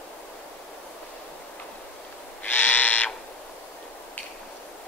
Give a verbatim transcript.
(no speech)